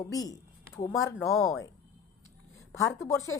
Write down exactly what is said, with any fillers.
ছবি তোমার নয়। ভারতবর্ষের